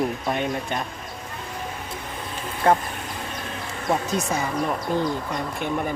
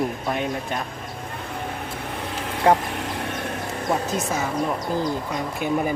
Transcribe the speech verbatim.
ไปนะจ๊ะกับวัดที่สามเนาะนี่ไฟโอเคมาแล้ว